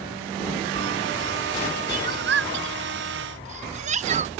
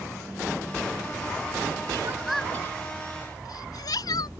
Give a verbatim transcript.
(no speech)